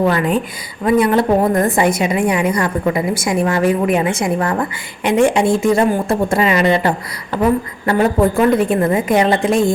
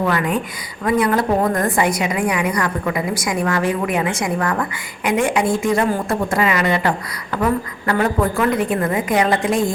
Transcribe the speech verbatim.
പോവാണേ. അപ്പം ഞങ്ങൾ പോകുന്നത് സായിച്ചേട്ടനും ഞാനും ഹാപ്പിക്കുട്ടനും ശനിവാവയും കൂടിയാണ്. ശനിവാവ എൻ്റെ അനിയത്തിയുടെ മൂത്ത പുത്രനാണ് കേട്ടോ. അപ്പം നമ്മൾ പോയിക്കൊണ്ടിരിക്കുന്നത് കേരളത്തിലെ ഈ